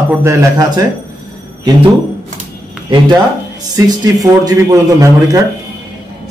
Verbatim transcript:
পর্দায় লেখা আছে, কিন্তু এটা সিক্সটি ফোর জিবি পর্যন্ত মেমোরি কার্ড,